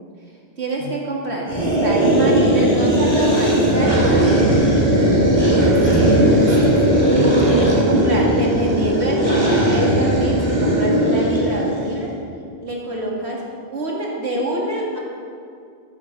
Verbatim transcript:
Tienes que comprar sal marina, no sal comprar, dependiendo del tipo de si compras una libradora, le colocas una de una